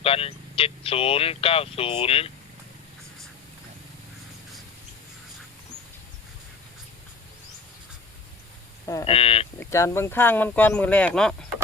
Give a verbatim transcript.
กันเจ็ดศูนย์เก้าศูนย์อาจารย์เบิ่งทางมันก่อนมือแรกเนาะ